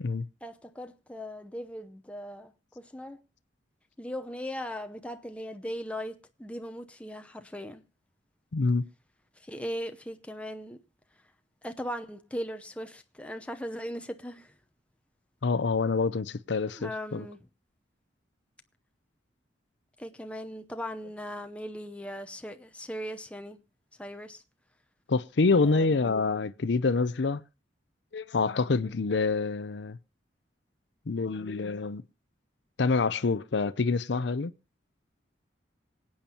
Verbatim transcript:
مم. افتكرت آه، ديفيد آه، كوشنر. ليه اغنية بتاعت اللي هي داي لايت دي بموت فيها حرفيا. مم. في ايه في كمان؟ آه، طبعا تايلور سويفت، انا مش عارفة ازاي نسيتها. اه اه، وانا برضه نسيت تايلور سويفت برضه. أم، ايه كمان طبعا آه، ميلي سيريس يعني، سايرس. طب في أغنية أم، جديدة نازلة، أعتقد ل... لل تامر عاشور، فتيجي نسمعها يلا.